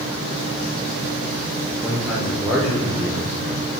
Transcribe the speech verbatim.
twenty times larger than Jesus.